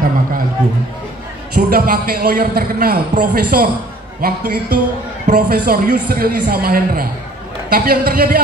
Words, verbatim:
Mahkamah Agung. Sudah pakai lawyer terkenal, profesor. Waktu itu Profesor Yusril Issamahendra. Tapi yang terjadi